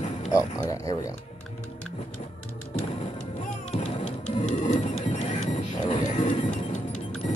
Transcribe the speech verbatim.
Oh, okay, here we go. There we go.